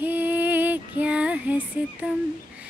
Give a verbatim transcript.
क्या है सितम